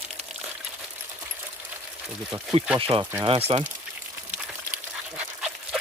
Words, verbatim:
So get a quick wash off, you understand?